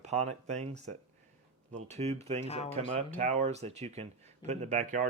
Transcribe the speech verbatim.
hydroponic things, that little tube things towers, that come up, mm-hmm. towers that you can put mm-hmm. in the backyard.